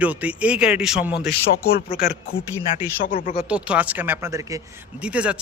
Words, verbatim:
ভিডিওতে এই গাড়িটি সম্বন্ধে সকল প্রকার খুঁটিনাটি সকল প্রকার তথ্য আজকে আমি আপনাদেরকে দিতে যাচ্ছি।